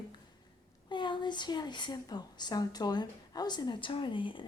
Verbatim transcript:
Well, it's fairly simple. So I told him I was in a tournament